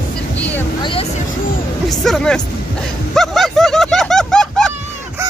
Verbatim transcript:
Сергеем, а я сижу с Эрнестом.